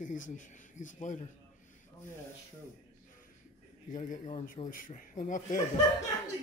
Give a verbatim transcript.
He's in, he's lighter. Oh yeah, that's true. You gotta get your arms really straight. Oh, not bad though.